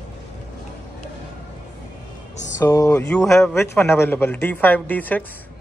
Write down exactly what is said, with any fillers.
So you have which one available? D five, D six?